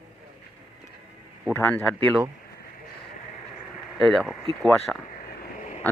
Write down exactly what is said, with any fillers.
উঠান ঝাড় দিল। এই দেখো কি কুয়াশা।